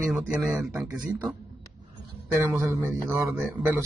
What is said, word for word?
mismo tiene el tanquecito. Tenemos el medidor de velocidad.